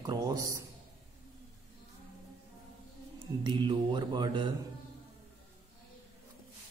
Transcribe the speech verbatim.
across the lower border